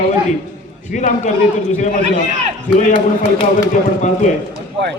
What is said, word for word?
श्रीराम करते तर दुसऱ्या बाजूला झिरो या गुणफलकावरती आपण पाहतोय